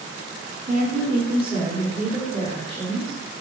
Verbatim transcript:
and will be concerned with legal productions